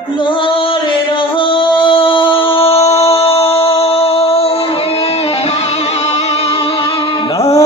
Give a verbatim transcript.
Glory to